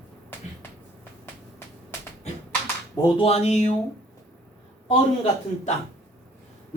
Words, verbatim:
뭐도 아니에요. 얼음 같은 땅.